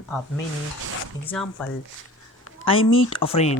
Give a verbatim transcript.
of many. Example, I meet a friend.